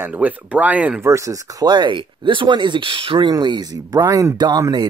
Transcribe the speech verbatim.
And with Bryan versus Clay, this one is extremely easy. Bryan dominated.